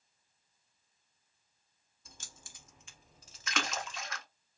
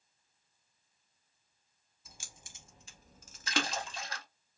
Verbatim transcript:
(no speech)